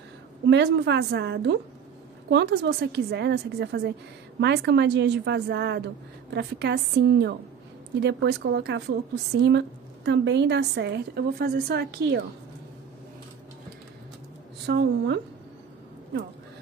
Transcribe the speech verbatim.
o mesmo vazado, quantas você quiser, né? Se você quiser fazer mais camadinhas de vazado, pra ficar assim, ó, e depois colocar a flor por cima, também dá certo. Eu vou fazer só aqui, ó, só uma, ó.